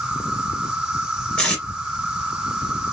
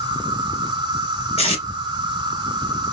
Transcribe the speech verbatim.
(no speech)